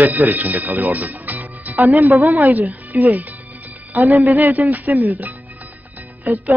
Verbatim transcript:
Retler içinde kalıyorduk. Annem babam ayrı, üvey. Annem beni evden istemiyordu. Evet, ben